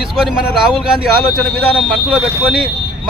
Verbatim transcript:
తీసుకొని మన రాహుల్ గాంధీ ఆలోచన విధానం మనసులో పెట్టుకొని